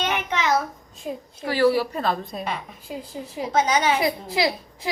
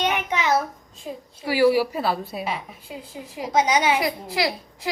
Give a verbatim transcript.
할까요? 슈, 슈, 그 요 옆에 놔두세요. 아, 슈, 슈, 슈. 오빠 나나 슈, 슈, 슈.